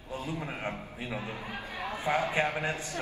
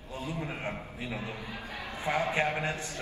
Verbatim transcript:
aluminum, you know, the file cabinets.